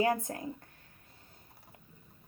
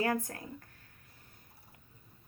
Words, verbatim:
dancing.